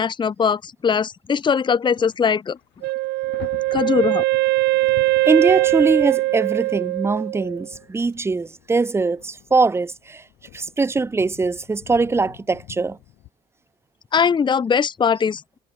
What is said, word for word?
national parks plus historical places like Khajuraho. India truly has everything: mountains, beaches, deserts, forests, spiritual places, historical architecture. And the best part is